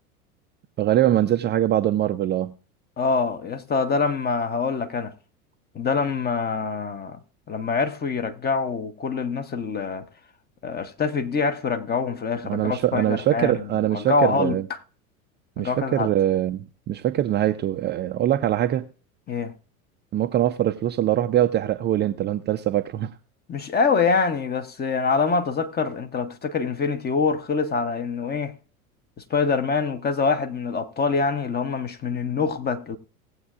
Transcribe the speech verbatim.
فغالبا ما نزلش حاجه بعد المارفل، اه. اه يا اسطى، ده لما هقول لك انا، ده لما لما عرفوا يرجعوا كل الناس اللي اختفت دي، عرفوا يرجعوهم في الاخر، انا رجعوا مش فا... انا مش سبايدر فاكر مان انا مش ورجعوا فاكر هالك. مش رجعوا كذا فاكر حد. مش فاكر نهايته. اقول لك على حاجه، ايه؟ ممكن اوفر الفلوس اللي اروح بيها وتحرقه لي انت لو انت لسه فاكره. مش قوي يعني، بس يعني على ما اتذكر، انت لو تفتكر انفينيتي وور خلص على انه ايه، سبايدر مان وكذا واحد من الابطال يعني اللي هم مش من النخبة